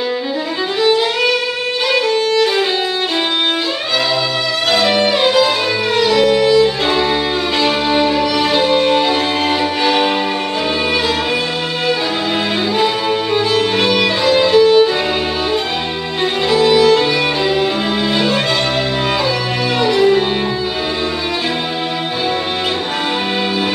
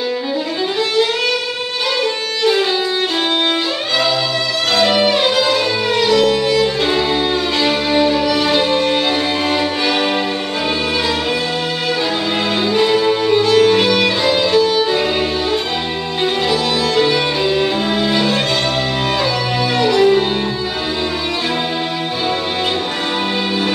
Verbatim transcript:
(no speech)